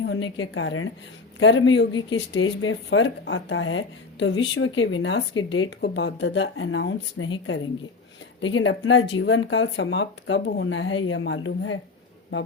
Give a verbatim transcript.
होने के कारण कर्मयोगी की स्टेज में फर्क आता है तो विश्व के विनाश की डेट को बाप दादा अनाउंस नहीं करेंगे, लेकिन अपना जीवन काल समाप्त कब होना है यह मालूम है।